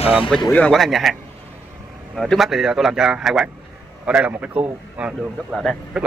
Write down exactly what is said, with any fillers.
uh, với chuỗi quán ăn nhà hàng. Uh, trước mắt thì tôi làm cho hai quán. Ở đây là một cái khu uh, đường rất là đẹp, rất là